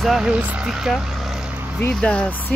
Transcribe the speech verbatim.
Rustica, vida